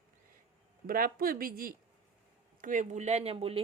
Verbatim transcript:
Berapa biji kuih bulan yang boleh